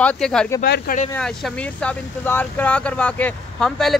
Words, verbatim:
के घर के बाहर खड़े में शमीर साहब इंतजार करा करवा के हम पहले